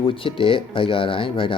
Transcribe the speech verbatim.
ကိုချစ်တဲ့ Biker တိုင်း Rider